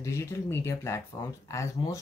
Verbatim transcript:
digital media platforms, as most